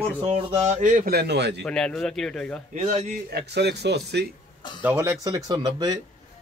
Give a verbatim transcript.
Resort दा ये फलैनो है जी। फलैनो दा की रेट होएगा? ਇਹਦਾ ਜੀ एक्सल एक सौ अस्सी, डबल एक्सल एक सौ नब्बे,